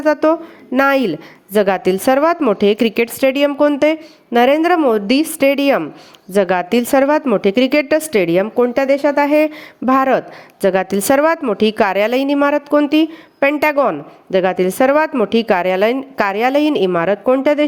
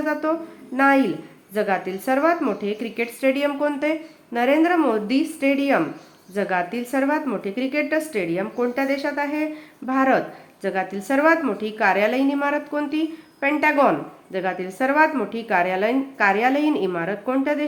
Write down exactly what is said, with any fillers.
जातो? नाईल. जगातील सर्वात मोठे क्रिकेट स्टेडियम कोणते? नरेंद्र मोदी स्टेडियम. जगातील सर्वात मोठे क्रिकेट स्टेडियम कोणत्या देशात आहे? भारत. जगातील सर्वात मोठी कार्यालयीन इमारत कोणती? पेंटागॉन. जगातील सर्वात मोठी कार्यालयीन कार्यालयीन इमारत कोणत्या देशात